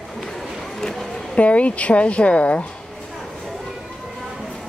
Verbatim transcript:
Buried treasure.